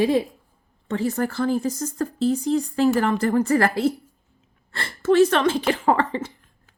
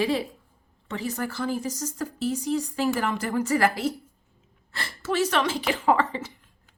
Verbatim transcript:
did it. But he's like, honey, this is the easiest thing that I'm doing today. Please don't make it hard.